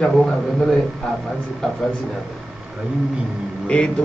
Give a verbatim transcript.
Siya kung ano na eh, apat, si Papa, si Nata. Ay, hindi. Eh,